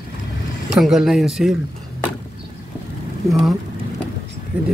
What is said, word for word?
Tanggal na yung seal. Uh,